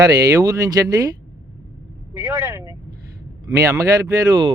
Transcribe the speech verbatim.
సరే, ఏ ఊరు నుంచి అండి? మీ అమ్మగారి పేరు